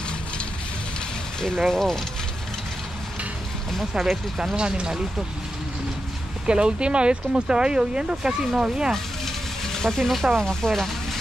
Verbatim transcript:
Y luego vamos a ver si están los animalitos. Porque la última vez como estaba lloviendo casi no había. Casi no estaban afuera.